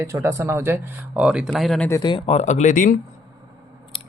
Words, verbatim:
छोटा सा ना हो जाए, और इतना ही रहने देते हैं। और अगले दिन